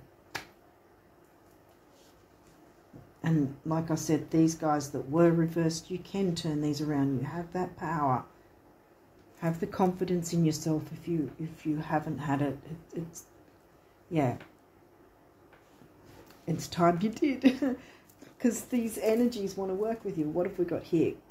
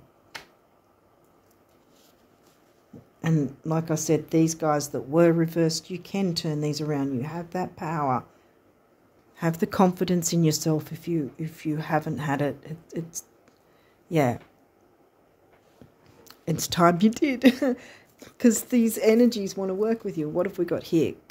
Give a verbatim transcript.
And like I said, these guys that were reversed, you can turn these around. You have that power. Have the confidence in yourself if you if you haven't had it. it it's, yeah. It's time you did. Because these energies want to work with you. What have we got here?